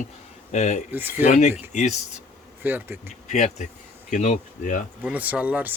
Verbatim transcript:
e, ist König ist fertig. Fertig genug, ja. Bunu sallarsan